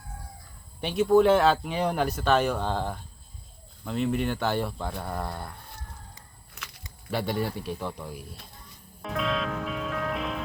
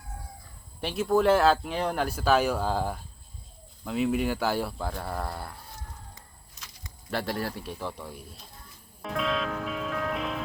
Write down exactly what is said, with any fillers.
Thank you po ulit at ngayon alis na tayo. Uh, mamimili na tayo para dadali natin kay Totoy.